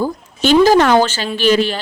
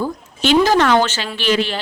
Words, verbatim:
ಇಂದು ನಾವು ಶೃಂಗೇರಿಯ